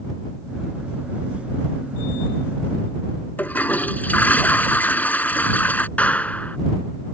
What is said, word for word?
(no speech)